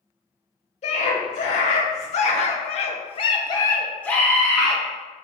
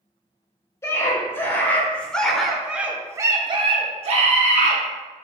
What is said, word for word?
(no speech)